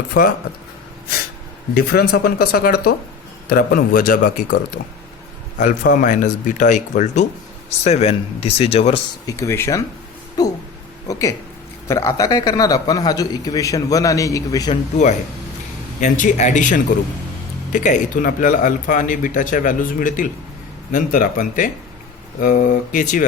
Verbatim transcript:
नफा डिफरन्स आपण कसा काढतो तर आपण वजाबाकी करतो. Alpha minus beta equal to seven. This is our equation two. Okay, तर आता काय करणार आपण, हा जो इक्वेशन वन आणि इक्वेशन टू आहे यांची ॲडिशन करू. ठीक आहे, इथून आपल्याला अल्फा आणि बीटाच्या व्हॅल्यूज मिळतील. नंतर आपण ते केची